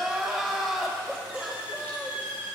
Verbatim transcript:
(no speech)